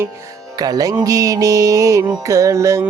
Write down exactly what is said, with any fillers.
கலங்கினேன் கலங்கினேன்